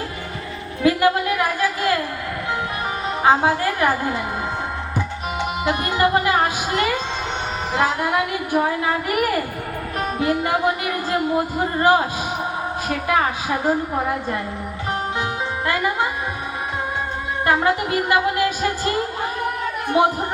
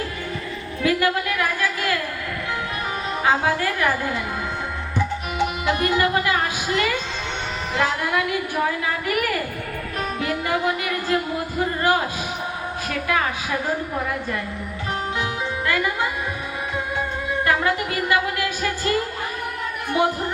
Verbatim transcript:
বৃন্দাবনের রাজাকে আমাদের রাধারানী, তো বৃন্দাবনে আসলে রাধারানীর জয় না দিলে বৃন্দাবনের যে মধুর রস সেটা আস্বাদন করা যায় না, তাই না মা? আমরা তো বৃন্দাবনে এসেছি মধুর